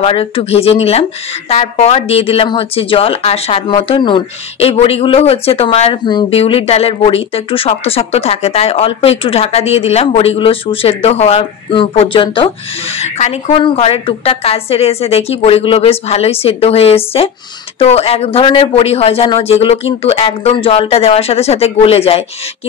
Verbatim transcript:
আবারও একটু ভেজে নিলাম। তারপর দিয়ে দিলাম হচ্ছে জল আর স্বাদ মতো নুন। এই বড়িগুলো হচ্ছে তোমার বিউলির ডালের বড়ি, তো একটু শক্ত শক্ত থাকে, তাই অল্প একটু ঢাকা দিয়ে দিলাম বড়িগুলো সুসেদ্ধ হওয়া পর্যন্ত। খানিকক্ষণ ঘরের টুকটাক কাজ সেরে এসে দেখি বড়িগুলো বেশ ভালোই সেদ্ধ হয়ে এসছে। তো এক ধরনের বড়ি হয় জানো, যেগুলো কিন্তু একদম জলটা দেওয়ার সাথে সাথে গলে যায়,